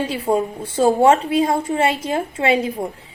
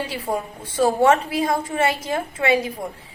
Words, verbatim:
twenty-four. So what we have to write here? twenty-four.